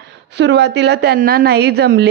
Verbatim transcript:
सुरुवातीला त्यांना नाही जमले.